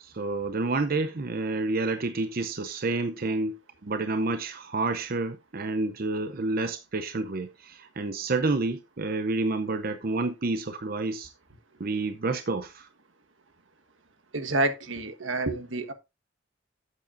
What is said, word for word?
So then one day, uh, reality teaches the same thing, but in a much harsher and uh, less patient way. And suddenly, uh, we remember that one piece of advice we brushed off. Exactly, and the